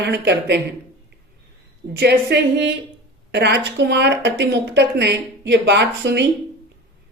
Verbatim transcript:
ग्रहण करते हैं। जैसे ही राजकुमार अतिमुक्तक ने ये बात सुनी